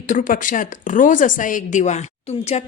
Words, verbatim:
पितृपक्षात रोज असा एक दिवा तुमच्या